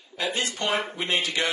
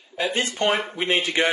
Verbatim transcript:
At this point, we need to go